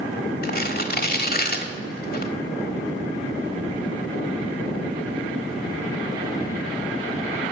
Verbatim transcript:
(no speech)